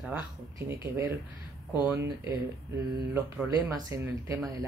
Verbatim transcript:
trabajo, tiene que ver con eh, los problemas en el tema de la